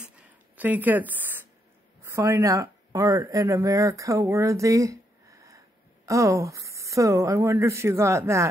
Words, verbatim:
think it's Fine Art in America worthy. Oh, Foo, I wonder if you got that.